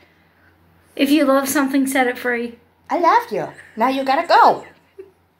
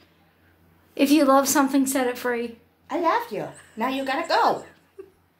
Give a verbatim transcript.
If you love something, set it free. I love you. Now you gotta go.